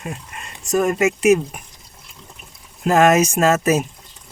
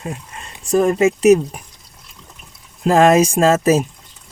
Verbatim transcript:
So effective. Naayos natin.